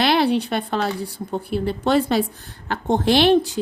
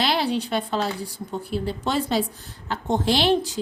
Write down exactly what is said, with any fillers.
né? A gente vai falar disso um pouquinho depois, mas a corrente